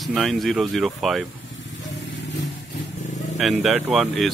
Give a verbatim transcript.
nine zero zero five, and that one is